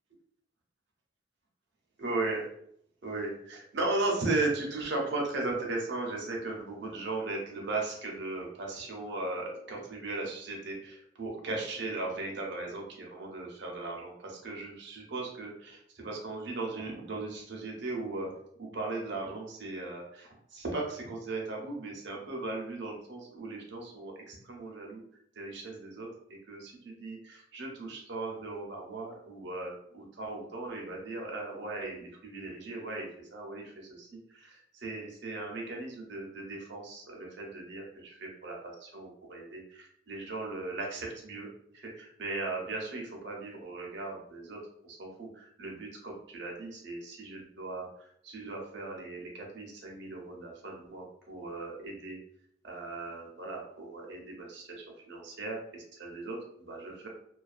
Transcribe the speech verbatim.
Ouais, oui. Non, non, c'est, tu touches un point très intéressant. Je sais que beaucoup de gens mettent le masque de passion, euh, contribuer à la société pour cacher leur véritable raison qui est vraiment de faire de l'argent. Parce que je suppose que c'est parce qu'on vit dans une, dans une société où, euh, où parler de l'argent, c'est, euh, c'est pas que c'est considéré tabou, mais c'est un peu mal vu dans le sens où les gens sont extrêmement jaloux des richesses des autres et que si tu dis je touche tant d'euros par mois ou, euh, ou tant ou tant, il va dire euh, ouais, il est privilégié, ouais, il fait ça, ouais, il fait ceci. C'est, c'est un mécanisme de, de défense, le fait de dire que tu fais pour la passion ou pour aider. Les gens le, l'acceptent mieux. Mais euh, bien sûr, il faut pas vivre au regard des autres, on s'en fout. Le but, comme tu l'as dit, c'est si je dois, si je dois faire les, les quatre mille, cinq mille euros de la fin de mois pour euh, aider euh, voilà, pour aider ma situation financière et celle des autres, bah je le fais.